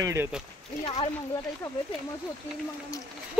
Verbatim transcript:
video तो यार मंगलाताई सगळे फेमस होतील मग